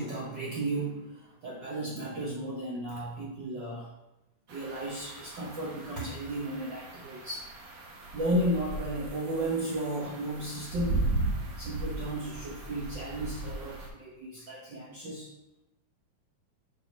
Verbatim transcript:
without breaking you. That balance matters more than uh, people uh, realize. Discomfort becomes healthy when it activates learning, not when it overwhelms your nervous system. Simple terms, you should feel challenged, alert, maybe slightly anxious.